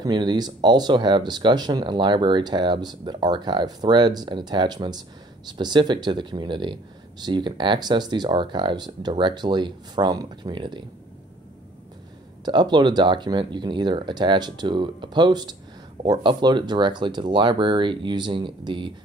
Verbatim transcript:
communities also have discussion and library tabs that archive threads and attachments specific to the community, so you can access these archives directly from a community. To upload a document, you can either attach it to a post or upload it directly to the library using the